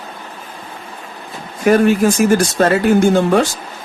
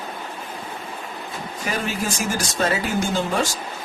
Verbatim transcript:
Here we can see the disparity in the numbers.